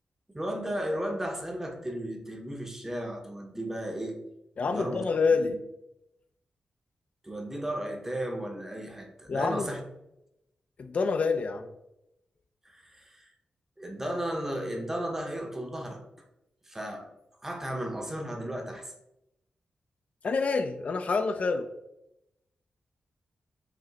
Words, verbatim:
الواد ده الواد ده احسن لك ترمي- ترميه في الشارع، توديه بقى ايه، يا عم دار الضنا مت- غالي. توديه دار ايتام ولا اي حته، يا ده عم نصيحتي. الضنا غالي يا عم. الضنا الضنا ده هيقطم ظهرك، فهتعمل مصيرها دلوقتي احسن. انا مالي، انا حلال خير.